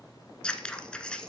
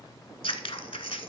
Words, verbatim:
(no speech)